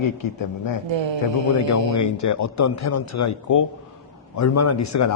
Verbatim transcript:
있기 때문에 네. 대부분의 경우에 이제 어떤 테넌트가 있고 얼마나 리스가